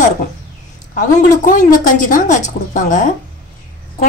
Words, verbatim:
இருக்கும். அவங்களுக்கும் இந்த கஞ்சி தான் காய்ச்சி கொடுப்பாங்க.